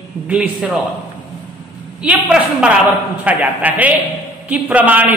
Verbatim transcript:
Glycerol. ये प्रश्न बराबर पूछा जाता है कि प्रमाणित